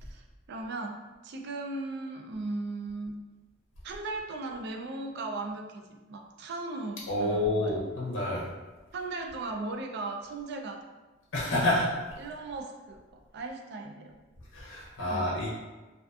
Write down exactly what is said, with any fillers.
그러면 지금 음, 한 달 동안 외모가 완벽해짐. 막 차은우처럼 오, 한 달. 한 달 동안 머리가 천재가 돼. 일론 머스크, 뭐, 아인슈타인 돼요. 아, 이,